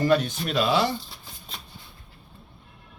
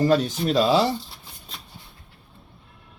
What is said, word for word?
장난이 있습니다.